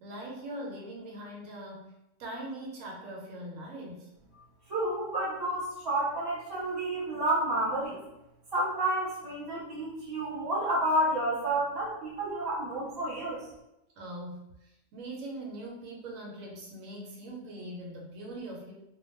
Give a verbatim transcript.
like you're leaving behind a tiny chapter of your life. True, but those short connections leave long memories. Sometimes strangers teach you more about yourself than people you have known for years. Oh, meeting new people on trips makes you believe in the beauty of